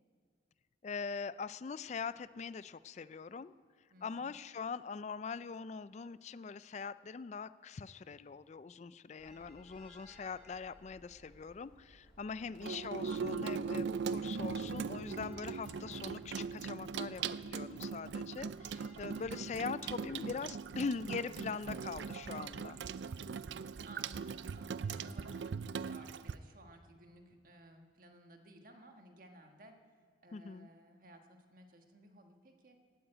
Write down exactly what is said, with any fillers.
Eee, aslında seyahat etmeyi de çok seviyorum Hı ama hı. şu an anormal yoğun olduğum için, böyle, seyahatlerim daha kısa süreli oluyor, uzun süre, yani, ben uzun uzun seyahatler yapmayı da seviyorum ama hem iş olsun hem, eee, kurs olsun o yüzden, böyle, hafta sonu küçük kaçamaklar yapabiliyorum sadece. Eee, böyle, seyahat hobim biraz geri planda kaldı şu anda. Anladım. Belki de şu anki günlük, eee, planında değil ama, hani, genelde, Hı hı. eee, hayatında tutmaya çalıştığın bir hobi. Peki